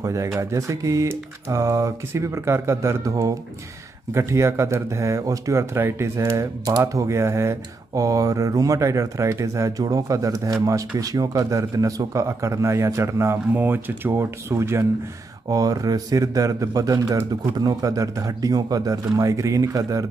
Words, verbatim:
हो जाएगा। जैसे कि आ, किसी भी प्रकार का दर्द हो, गठिया का दर्द है, ऑस्टियोआर्थराइटिस है, बात हो गया है और रूमाटॉइड अर्थराइटिस है, जोड़ों का दर्द है, मांसपेशियों का दर्द, नसों का अकड़ना या चढ़ना, मोच, चोट, सूजन और सिर दर्द, बदन दर्द, घुटनों का दर्द, हड्डियों का दर्द, माइग्रेन का दर्द,